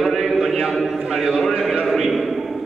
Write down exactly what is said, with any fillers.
Doña María Dolores Aguilar Ruiz.